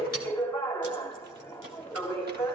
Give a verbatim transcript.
It's a violent one. Aretha